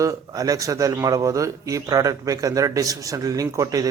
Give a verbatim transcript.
ಅಲೆಕ್ಸಾದಲ್ಲಿ ಮಾಡಬಹುದು. ಈ ಪ್ರಾಡಕ್ಟ್ ಬೇಕಂದ್ರೆ ಡಿಸ್ಕ್ರಿಪ್ಷನ್ ಲಿಂಕ್ ಕೊಟ್ಟಿದ್ದೀನಿ.